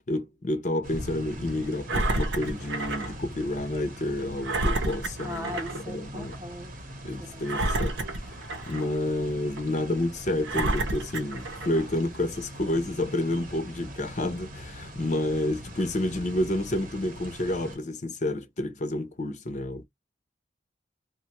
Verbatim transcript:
Eu, eu tava pensando em migrar pra uma coisa de, de copywriter, algo que eu possa. Ah, isso é bacana. Eles têm certo. Mas nada muito certo, eu tô assim, flertando com essas coisas, aprendendo um pouco de cada. Mas, tipo, ensino de línguas eu não sei muito bem como chegar lá, pra ser sincero. Tipo, teria que fazer um curso, né?